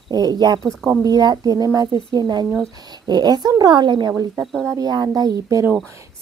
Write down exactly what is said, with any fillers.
eh, ya pues con vida, tiene más de cien años, eh, es un roble, mi abuelita todavía anda ahí, pero